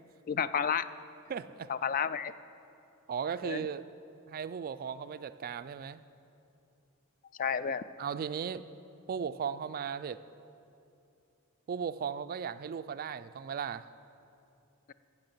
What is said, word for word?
คือหักภาระหักภาระไปอ๋อก็คือให้ผู้ปกครองเขาไปจัดการใช่ไหมใช่เพื่อนเอาทีนี้ผู้ปกครองเขามาเสร็จผู้ปกครองเขาก็อยากให้ลูกเขาได้ถูกต้องไหมล่ะ